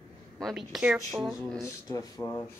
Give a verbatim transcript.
Want to be careful. Chisel this stuff off.